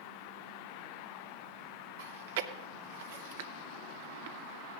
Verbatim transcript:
(no speech)